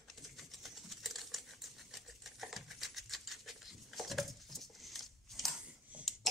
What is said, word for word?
(no speech)